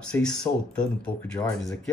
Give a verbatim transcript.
Vocês soltando um pouco de ordens aqui.